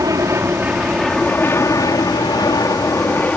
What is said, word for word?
(no speech)